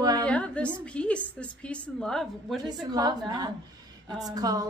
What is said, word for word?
Um, yeah, this yeah. peace, this peace and love. What peace is it called now? now? It's um, called